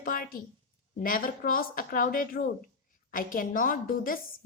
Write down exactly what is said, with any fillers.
party. Never cross a crowded road. I cannot do this